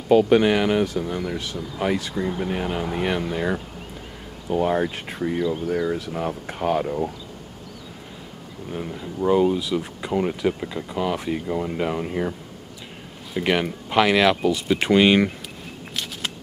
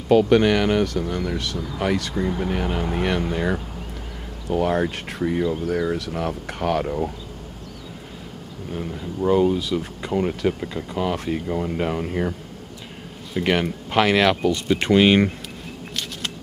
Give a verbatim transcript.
apple bananas, and then there's some ice cream banana on the end there. The large tree over there is an avocado. And then rows of Kona Typica coffee going down here. Again, pineapples between.